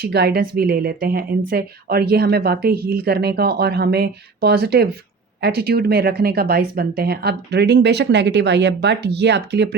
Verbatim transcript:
अच्छी गाइडेंस भी ले लेते हैं इनसे, और ये हमें वाकई हील करने का और हमें पॉजिटिव एटीट्यूड में रखने का बाइस बनते हैं। अब रीडिंग बेशक नेगेटिव आई है, बट ये आपके लिए